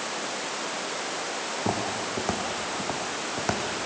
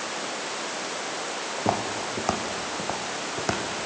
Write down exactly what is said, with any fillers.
(no speech)